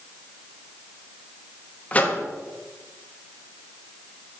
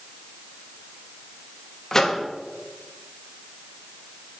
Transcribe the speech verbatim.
(no speech)